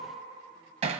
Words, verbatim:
(no speech)